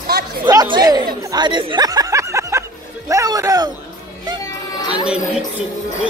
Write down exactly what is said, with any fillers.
Touch it. Touch it. I just play with him. And then you two.